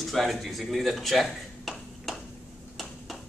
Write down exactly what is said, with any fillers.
strategies. You can either check